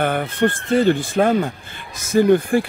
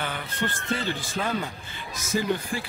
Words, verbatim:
La fausseté de l'islam, c'est le fait que